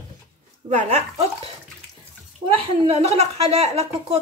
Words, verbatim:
فوالا. اوب وراح نغلق على لا كوكوط